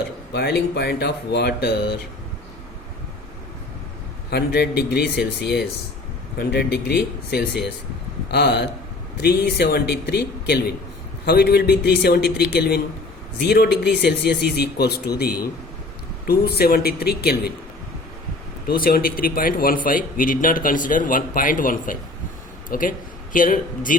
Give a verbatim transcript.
Boiling point of water one hundred degree Celsius, one hundred degree Celsius or three hundred seventy-three Kelvin. How it will be three hundred seventy-three Kelvin? zero degree Celsius is equals to the two hundred seventy-three Kelvin. two hundred seventy-three point one five. We did not consider one point one five. Okay. Here zero